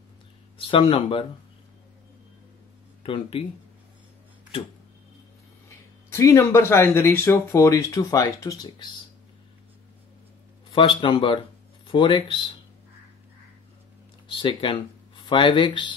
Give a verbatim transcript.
Sum number twenty-two. Three numbers are in the ratio four is to five is to six. First number four x, second five x,